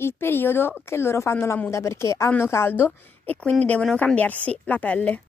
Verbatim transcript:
il periodo che loro fanno la muta, perché hanno caldo e quindi devono cambiarsi la pelle.